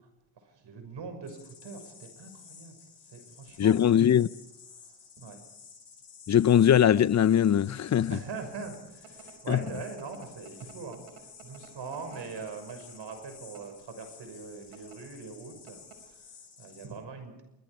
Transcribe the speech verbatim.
Le nombre de scooters, c'était incroyable. C'est, franchement, Je conduis, ouais. je conduis à la vietnamienne. Ouais, ouais, non, mais c'est, il faut, hein. Doucement, mais euh, moi je me rappelle pour euh, traverser les, les rues, les routes, euh, il y a vraiment une